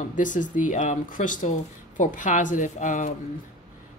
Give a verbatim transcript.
This is the um, crystal for positive um,